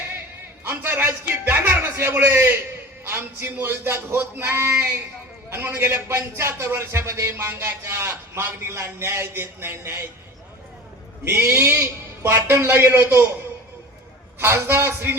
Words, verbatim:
आमचा राजकीय बॅनर नसल्यामुळे आमची मोजदाद होत नाही आणि म्हणून गेल्या पंच्याहत्तर वर्षामध्ये मागाच्या मागणीला न्याय देत नाही. न्याय मी पाटणला गेलो होतो. खासदार श्री